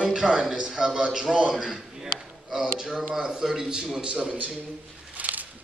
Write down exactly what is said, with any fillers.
and kindness have I drawn thee. Uh, Jeremiah thirty-two and seventeen.